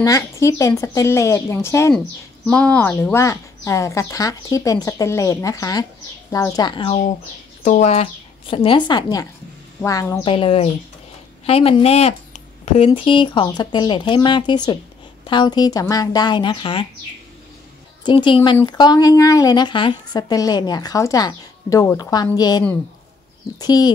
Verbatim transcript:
นะที่เป็นสเตนเลสอย่างเช่นหม้อหรือว่ากระทะที่เป็นสเตนเลสนะคะเราจะเอาตัวเนื้อสัตว์เนี่ยวางลงไปเลยให้มันแนบพื้นที่ของสเตนเลสให้มากที่สุดเท่าที่จะมากได้นะคะจริงๆมันก็ง่ายๆเลยนะคะสเตนเลสเนี่ยเขาจะดูดความเย็นที่